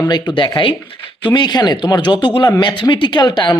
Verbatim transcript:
আমরা একটু দেখাই। তুমি এখানে তোমার যতগুলা ম্যাথমেটিক্যাল টার্ম